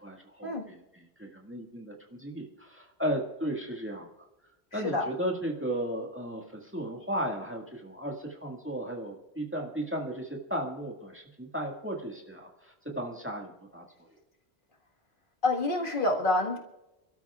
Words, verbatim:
出来之后，嗯。给给给人们一定的冲击力。呃，对，是这样的。那你觉是的。得这个，呃，粉丝文化呀，还有这种二次创作，还有 B 站 B 站的这些弹幕、短视频带货这些啊，在当下有多大作用？呃，一定是有的。